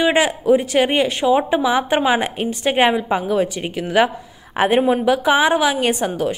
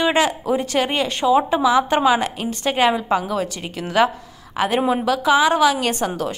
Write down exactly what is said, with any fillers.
യുടെ ഒരു ചെറിയ ഷോട്ട് മാത്രമാണ് ഇൻസ്റ്റഗ്രാമിൽ പങ്കുവച്ചിരിക്കുന്നത്. അതിനു മുൻപ് കാർ വാങ്ങിയ സന്തോഷ്